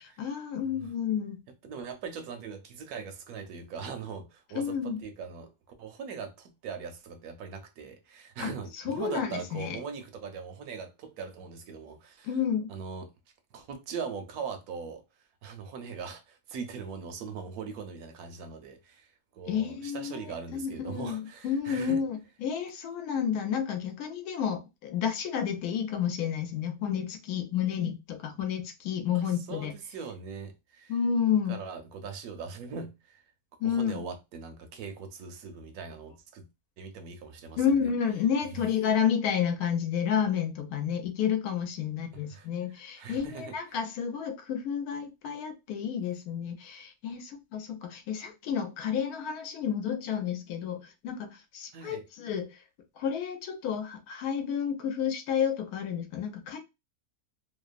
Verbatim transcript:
ああ、うん、やっぱ、でもやっぱりちょっとなんていうか、気遣いが少ないというか、あの、大雑把ってうん。いうか、あの、こう、骨が取ってあるやつとかってやっぱりなくて、ああ、の、日そうなんで本だったらこう、ももすね。肉とかでも骨が取ってあると思うんですけども、うん。あの、こっちはもう皮と、あの、骨がついてるものをそのまま放り込んだみたいな感じなので、えこう、下処理があえ、るんですけれども、うん、うん、うん。ええ、そうなんだ。なんか逆にでも、出汁が出ていいかもしれないですね。骨付き胸肉とか骨付きもあ、も肉で。そうですよね。うん、だから、こう、出汁を出す。う骨をん、割ってなんか鶏骨スープみたいなのを作ってみてもいいかもしれまうん、せんね。うん。ね、鶏ガラみたいな感じでラーメンとかね、いけるかもしれないですね。えー、なんかすごい工夫がいっぱいあっていいですね。えー、そっかそっか。え、さっきのカレーの話に戻っちゃうんですけど、なんかスパイはい。ス、これちょっとは配分工夫したよとかあるんですか？なんか